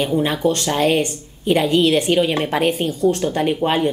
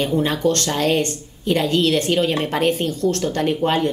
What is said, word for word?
Una cosa es ir allí y decir, oye, me parece injusto tal y cual, y